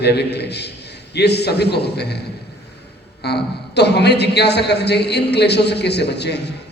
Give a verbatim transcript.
दैविक क्लेश, ये सभी को होते हैं। हाँ, तो हमें जिज्ञासा करनी चाहिए इन क्लेशों से कैसे बचें।